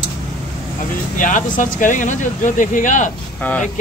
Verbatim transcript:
अभी यहाँ तो सर्च करेंगे ना, जो जो देखेगा। हाँ।